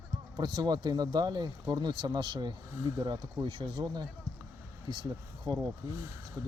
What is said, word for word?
працювати і надалі, повернуться наші лідери атакуючої зони після хвороб і сподіваюся,